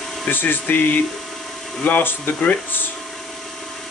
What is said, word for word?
This is the last of the grits.